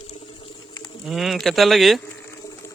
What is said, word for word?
ହୁଁ କେତେ ଲାଗି